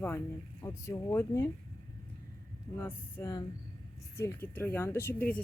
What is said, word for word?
От сьогодні у нас стільки трояндочок. Дивіться,